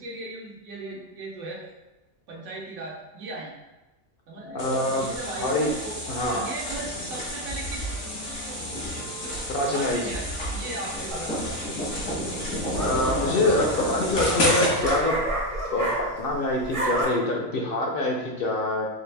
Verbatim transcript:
के लिए ये ये जो है पंचायती राज ये आई समझ अरे हाँ ये सबसे पहले की प्राचीन आई ये मुझे पता नहीं नाम आई थी क्या, बिहार में आई थी क्या।